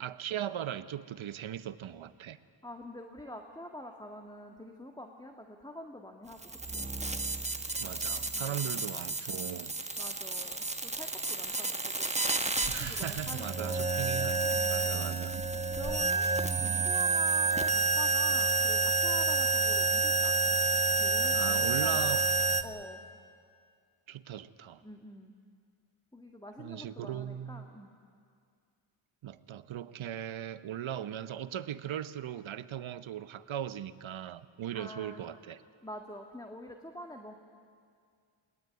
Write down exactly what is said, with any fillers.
아키하바라 이쪽도 되게 재밌었던 것 같아. 아, 근데 우리가 아키하바라 가면은 되게 좋을 것 같긴 하다. 그 타건도 많이 하고. 그치? 맞아. 사람들도 많고. 맞아. 또 살 것도 많잖아. 맞아. 쇼핑해야지. 맞아, 맞아. 좋다, 좋다. 응, 응. 거기도 맛있는 그런 것도 식으로 많으니까. 응. 맞다. 그렇게 올라오면서 어차피 그럴수록 나리타 공항 쪽으로 가까워지니까 오히려 좋을 것 아, 같아. 맞아. 그냥 오히려 초반에 뭐